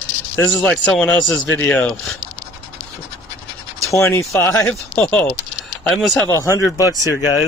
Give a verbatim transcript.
This is like someone else's video. twenty-five? Oh, I must have a hundred bucks here, guys.